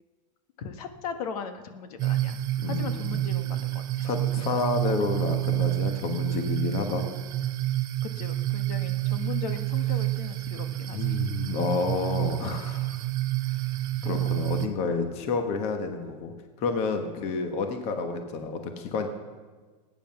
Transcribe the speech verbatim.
그 사자 들어가는 그 전문직은 아니야. 하지만 전문직은 맞는 것 같아. 사, 사내로나 끝나지만 전문직이긴 하다. 그치. 굉장히 전문적인 성격을 띠는 직업이긴 하지. 음, 어, 그렇구나. 어딘가에 취업을 해야 되는 거고. 그러면 그 어딘가라고 했잖아. 어떤 기관